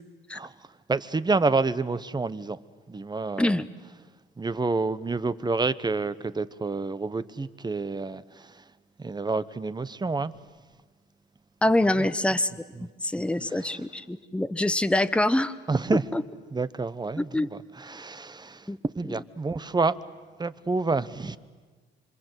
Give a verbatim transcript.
Bah, c'est bien d'avoir des émotions en lisant. Dis-moi, euh, mieux vaut, mieux vaut pleurer que, que d'être euh, robotique et, euh, et n'avoir aucune émotion, hein. Ah oui, non, mais ça, c'est, c'est- ça, je, suis je suis- je suis d'accord. D'accord, ouais. Bon, bah, c'est bien. Bon choix. J'approuve.